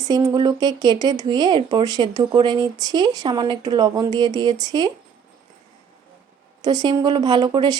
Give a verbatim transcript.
সিমগুলোকে কেটে ধুয়ে এরপর সেদ্ধ করে নিচ্ছি। সামান্য একটু লবণ দিয়ে দিয়েছি। তো সিমগুলো ভালো করে